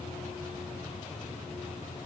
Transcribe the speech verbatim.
(no speech)